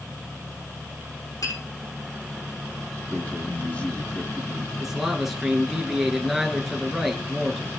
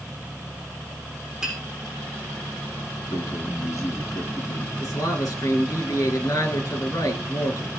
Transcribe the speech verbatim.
This lava stream deviated neither to the right nor to the